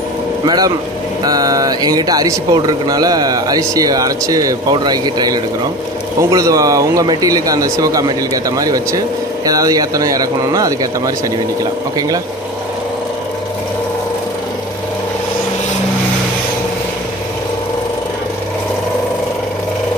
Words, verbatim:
Madam, எங்ககிட்ட அரிசி powder இருக்கனால அரிசியை அரைச்சி பவுடர் ஆக்கி ட்ரையல் எடுக்கிறோம். உங்களது உங்கள் மெட்டீரியலுக்கு அந்த சிவகா மெட்டீரியலுக்கு ஏற்ற மாதிரி வச்சு ஏதாவது ஏற்றணும் இறக்கணும்னா அதுக்கேற்ற மாதிரி சரி பண்ணிக்கலாம். ஓகேங்களா?